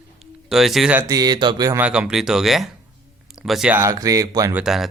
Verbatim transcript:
तो इसी के साथ ये टॉपिक हमारा कंप्लीट हो गया। बस ये आखिरी एक पॉइंट बताना